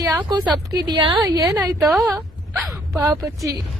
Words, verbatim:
ಯಾಕೋ ಸಪ್ಕಿದ್ಯಾ? ಏನಾಯ್ತೋ ಪಾಪಚ್ಚಿ?